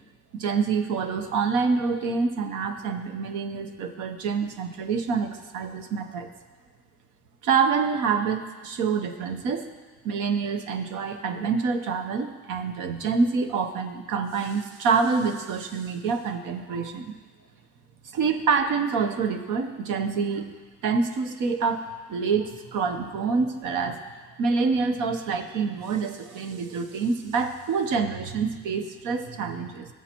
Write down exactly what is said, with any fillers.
Gen Z follows online routines and apps, and millennials prefer gyms and traditional exercises methods. Travel habits show differences. Millennials enjoy adventure travel, and uh, Gen Z often combines travel with social media content creation. Sleep patterns also differ. Gen Z tends to stay up late scrolling phones, whereas millennials are slightly more disciplined with routines, but both generations face stress challenges.